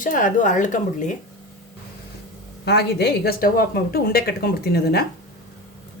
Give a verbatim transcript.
ಅದು ಅರಳ್ಕೊಂಬಿಡ್ಲಿ. ಆಗಿದೆ. ಈಗ ಸ್ಟವ್ ಆಫ್ ಮಾಡಿಬಿಟ್ಟು ಉಂಡೆ ಕಟ್ಕೊಂಡ್ಬಿಡ್ತೀನಿ ಅದನ್ನು.